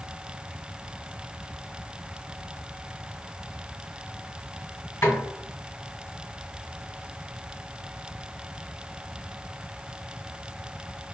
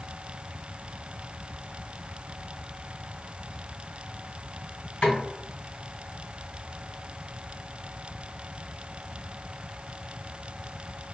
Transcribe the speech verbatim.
(no speech)